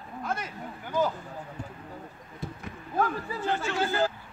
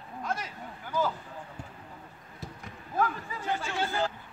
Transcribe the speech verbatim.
아니, 메모.